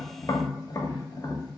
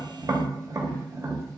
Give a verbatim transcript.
(no speech)